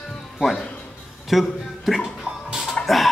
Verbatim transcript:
One, two, three.